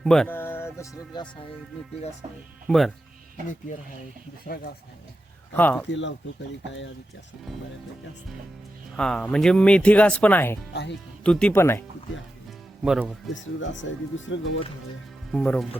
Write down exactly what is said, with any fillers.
बर दसरथ घास आहे, मेथी घास आहे, बर नेपियर आहे, दुसरा घास आहे. हा ते लावतो कधी काय आधीची असं बऱ्यापैकी असतं. हा म्हणजे मेथी घास पण आहे, आहे तुती पण आहे. तुती आहे बरोबर. दसरथ घास आहे, ते दुसरं गवत आहे बरोबर.